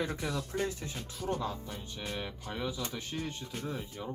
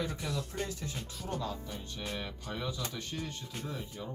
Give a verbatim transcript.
이렇게 해서 플레이스테이션 투로 나왔던 이제 바이오하자드 시리즈들을 여러